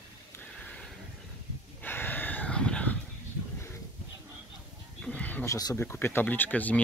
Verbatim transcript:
Dobra. Może sobie kupię tabliczkę z imieniem.